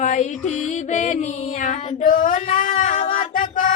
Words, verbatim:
बैठी बेनिया डोलावत